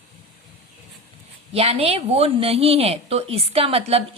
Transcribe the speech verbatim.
यानी वो नहीं है, तो इसका मतलब